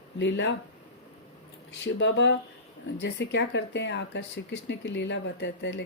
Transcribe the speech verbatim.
लीला शिव बाबा जैसे क्या करते हैं, आकर श्री कृष्ण की लीला बताते हैं,